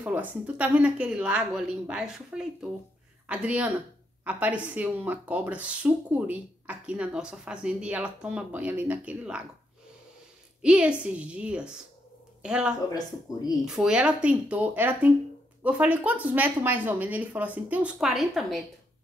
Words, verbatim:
falou assim, tu tá vendo aquele lago ali embaixo? Eu falei, tô. Adriana, apareceu uma cobra sucuri aqui na nossa fazenda e ela toma banho ali naquele lago. E esses dias, ela... Cobra sucuri? Foi, ela tentou, ela tem... Eu falei, quantos metros mais ou menos? Ele falou assim, tem uns quarenta metros.